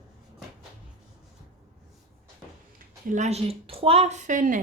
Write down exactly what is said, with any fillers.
Et là, j'ai trois fenêtres.